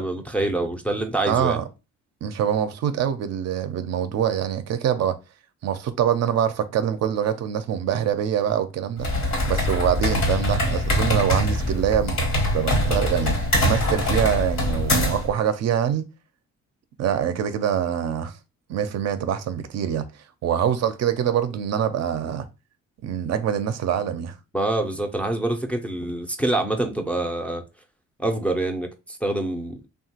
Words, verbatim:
متخيله او مش ده اللي انت عايزه يعني. اه مش هبقى مبسوط قوي بال... بالموضوع يعني. كده كده بقى مبسوط طبعا ان انا بعرف اتكلم كل اللغات والناس منبهرة بيا بقى والكلام ده. بس وبعدين فاهم ده، بس اظن لو عندي سكلاية ببقى محتاج يعني ماستر فيها يعني، او اقوى حاجة فيها يعني. لا كده كده مية في المية هتبقى احسن بكتير يعني. وهوصل كده كده برضو ان انا ابقى من اجمل الناس في العالم يعني. ما بالظبط انا عايز برضه فكره السكيل عامه تبقى افجر، يعني انك تستخدم